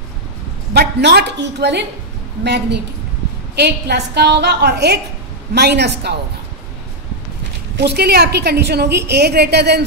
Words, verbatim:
But not equal in magnitude. एक plus का होगा और एक माइनस का होगा। उसके लिए आपकी कंडीशन होगी ए ग्रेटर देन